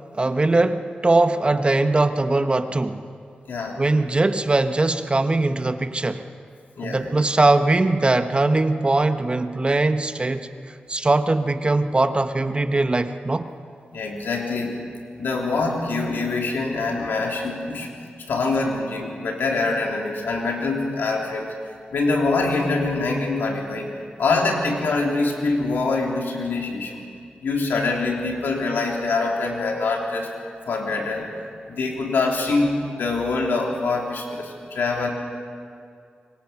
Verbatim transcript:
uh, Willard Toff at the end of the World War Two, Yeah, when jets were just coming into the picture. yeah, That must have been the turning point when planes stage started become part of everyday life, no? yeah, exactly. The war gave aviation and massive push, stronger engines, better aerodynamics, and metal airframes. When the war ended in nineteen forty-five, all that technology spilled over into civilization. You suddenly people realized aeroplanes were not just for battle; they could now sink the world of war business, travel,